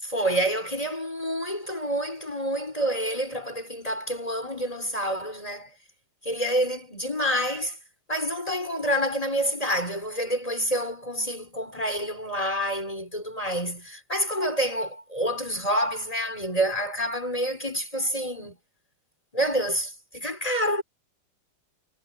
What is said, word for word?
Foi. Aí eu queria muito, muito, muito ele para poder pintar, porque eu amo dinossauros, né? Queria ele demais, mas não tô encontrando aqui na minha cidade. Eu vou ver depois se eu consigo comprar ele online e tudo mais. Mas como eu tenho outros hobbies, né, amiga? Acaba meio que tipo assim, meu Deus, fica caro.